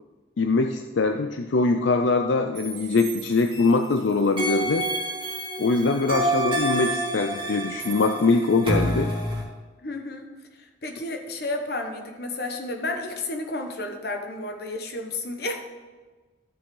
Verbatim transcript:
İnmek isterdim çünkü o yukarılarda yani yiyecek içecek bulmak da zor olabilirdi. O yüzden böyle aşağı doğru inmek isterdim diye düşündüm. Aklıma ilk o geldi. Hı hı. Peki şey yapar mıydık mesela şimdi ben ilk seni kontrol ederdim bu arada yaşıyor musun diye.